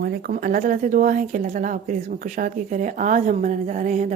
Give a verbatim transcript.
वालेकुम। अल्लाह ताला से दुआ है कि अल्लाह ताला आपके रिज़्क़ में खुशहाली करे। आज हम बनाने जा रहे हैं